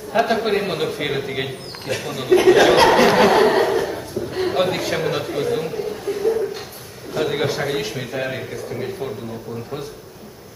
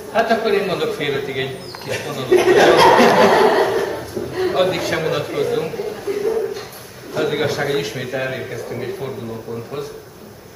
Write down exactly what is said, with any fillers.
Hát akkor én mondok fél ötig egy kis monológot. Addig sem unatkozzunk. Az igazság, hogy ismét elérkeztünk egy fordulóponthoz.